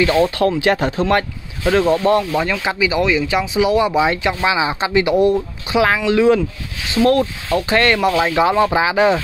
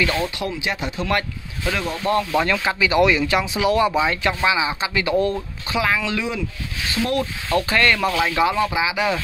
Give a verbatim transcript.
video thông chết thở thưa mấy rồi có bong bỏ nhóm cắt video hiện trong slow bởi trong ban nào cắt video khlang lươn smooth ok một lại có mà brother